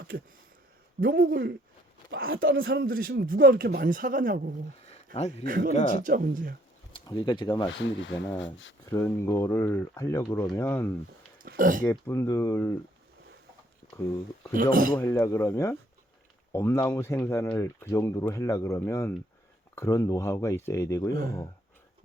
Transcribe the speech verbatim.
이렇게 묘목을 막 다른 사람들이시면 누가 그렇게 많이 사가냐고. 아, 그러니까, 그거는 진짜 문제야. 그러니까 제가 말씀드리잖아. 그런 거를 하려고 그러면 가게분들 그, 그 정도 하려 그러면 엄나무 생산을 그 정도로 하려 그러면 그런 노하우가 있어야 되고요. 네.